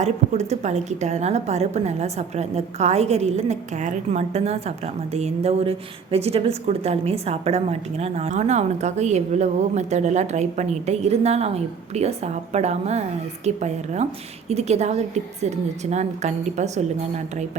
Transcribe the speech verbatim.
பருப்பு கொடுத்து பழக்கிட்டேன், அதனால் பருப்பு நல்லா சாப்பிட்றேன். இந்த காய்கறியில் இந்த கேரட் மட்டும்தான் சாப்பிட்றான், மற்ற எந்த ஒரு வெஜிடபிள்ஸ் கொடுத்தாலுமே சாப்பிட மாட்டேங்கிறான். நானும் அவனுக்காக எவ்வளவோ மெத்தடெல்லாம் ட்ரை பண்ணிட்டேன், இருந்தாலும் அவன் எப்படியோ சாப்பிடாமல் எஸ்கேப் ஆயிடுறான். இதுக்கு ஏதாவது டிப்ஸ் இருந்துச்சுன்னா கண்டிப்பாக சொல்லுங்கள், நான் ட்ரை பண்ணி